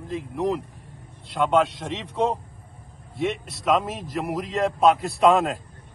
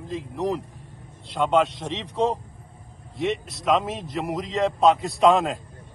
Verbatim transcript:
League नून शहबाज शरीफ को, ये इस्लामी जमहूरिया पाकिस्तान है।